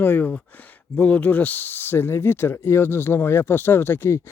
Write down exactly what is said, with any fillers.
Було дуже сильний вітер і одне зламав. Я поставив такий